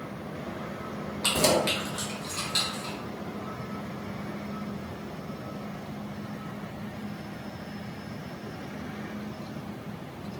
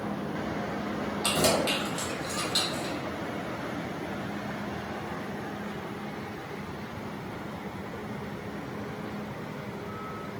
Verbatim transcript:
(no speech)